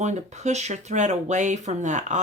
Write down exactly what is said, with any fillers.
going to push your thread away from that